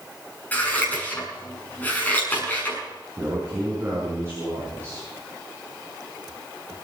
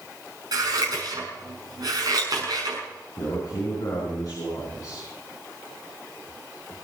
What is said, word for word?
Now the king of gravity is wise.